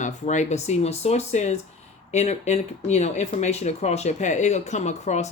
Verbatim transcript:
right? But see, when source sends, in, in, you know, information across your path, it'll come across